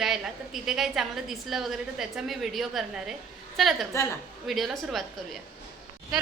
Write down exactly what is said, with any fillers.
जायला, तर तिथे काही चांगलं दिसलं वगैरे तर त्याचा मी व्हिडिओ करणार आहे. चला तर चला व्हिडिओला सुरुवात करूया. तर